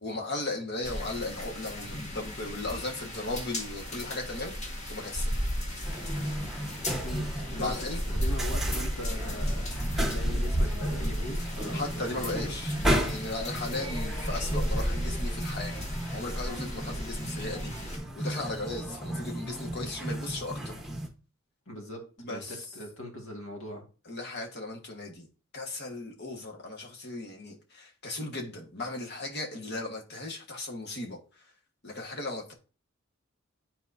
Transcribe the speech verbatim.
ومعلق المرايه ومعلق الحقنه وال- والاوزان في الدرابل وكل حاجه تمام وبكسل مع العلم حتى دي ما بقاش يعني انا حاليا في اسوأ مراحل جسمي في الحياه. عمري ما وصلت لمرحله الجسم السيئه دي وداخل على جواز، فالمفروض يكون جسمي كويس عشان ما يبصش اكتر. بالظبط بس محتاج تنقذ الموضوع. لا حياه لمن تنادي، كسل اوفر. انا شخصي يعني كسول جدا، بعمل الحاجه اللي لو ما عملتهاش هتحصل مصيبه، لكن الحاجه لو عملتها